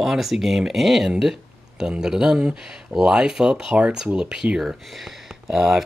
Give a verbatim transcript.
Odyssey game, and dun dun dun dun, Life Up Hearts will appear. Uh, I've